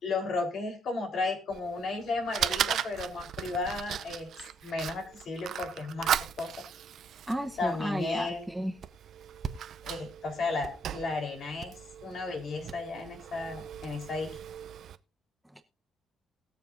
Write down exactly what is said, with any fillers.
Los Roques es como otra, es como una isla de Margarita, pero más privada, es menos accesible porque es más costosa. Ah, sí, ah, También ya, es, ok. eh, o sea, la, la arena es una belleza ya en esa, en esa isla.